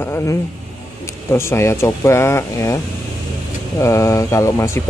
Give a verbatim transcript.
Terus saya coba ya, e, kalau masih